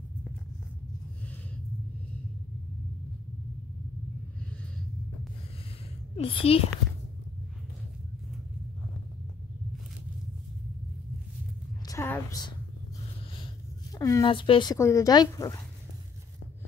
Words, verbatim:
Ici. Tabs. And that's basically the diaper.